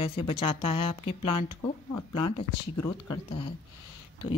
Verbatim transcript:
ऐसे बचाता है आपके प्लांट को और प्लांट अच्छी ग्रोथ करता है। तो